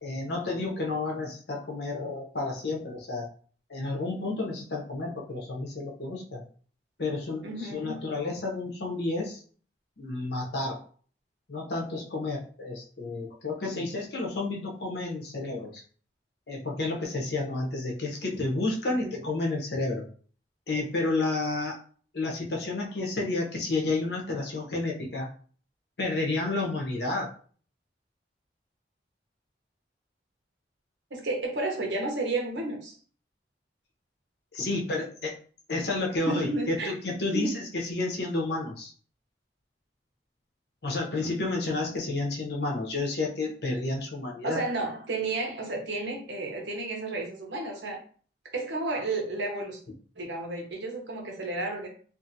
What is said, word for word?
Eh, no te digo que no van a necesitar comer para siempre, o sea, en algún punto necesitan comer porque los zombies es lo que buscan, pero su, uh-huh. su naturaleza de un zombie es matar, no tanto es comer. Este, creo que se dice es que los zombies no comen cerebros, eh, porque es lo que se decía, ¿no? Antes de que es que te buscan y te comen el cerebro, eh, pero la, la situación aquí sería que si allá hay una alteración genética, perderían la humanidad. Es que por eso ya no serían humanos. Sí, pero eh, eso es lo que voy. que, tú, que tú dices que siguen siendo humanos. O sea, al principio mencionabas que seguían siendo humanos. Yo decía que perdían su humanidad. O sea, no, tenían, o sea, tienen, eh, tienen esas raíces humanas. O sea, es como el, la evolución, digamos. De, ellos como que aceleraron